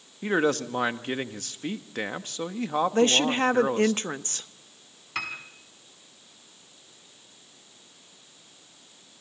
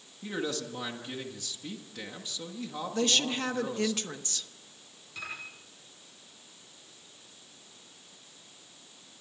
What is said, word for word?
Peter doesn't mind getting his feet damp, so he hopped along. They should have an entrance.